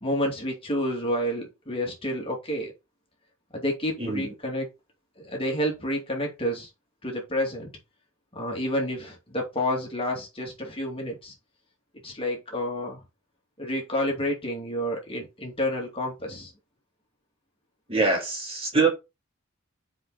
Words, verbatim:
moments we choose while we are still okay. Uh, they keep Mm. reconnect. uh, They help reconnect us to the present, uh, even if the pause lasts just a few minutes. It's like uh, recalibrating your in- internal compass. Yes. Still,